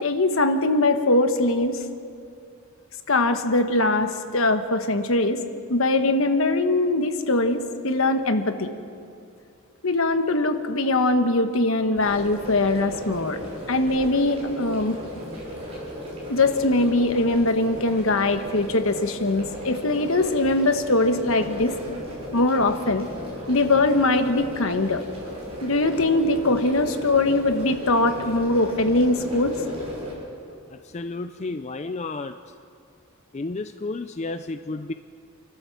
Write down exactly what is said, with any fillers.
Taking something by force leaves scars that last uh, for centuries. By remembering these stories, we learn empathy. We learn to look beyond beauty and value fairness more. And maybe, um, just maybe, remembering can guide future decisions. If leaders remember stories like this more often, the world might be kinder. Do you think the Kohinoor story would be taught more openly in schools? Absolutely, why not? In the schools, yes, it would be.